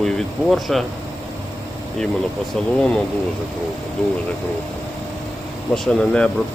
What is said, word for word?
Від Porsche, іменно по салону, дуже круто, дуже круто. Машина не